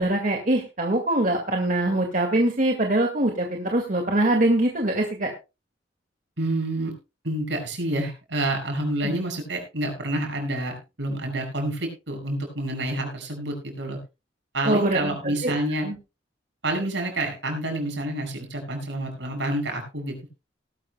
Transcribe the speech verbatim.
Karena kayak, "Ih, kamu kok nggak pernah ngucapin sih, padahal aku ngucapin terus loh." Pernah ada yang gitu nggak sih, Kak? Mmm, enggak sih ya, eee, alhamdulillahnya Mhm. maksudnya nggak pernah ada belum ada konflik tuh untuk mengenai hal tersebut gitu loh. Oh, Paling bener kalau berarti misalnya mhm. paling misalnya kayak tante nih misalnya ngasih ucapan selamat ulang tahun ke aku gitu.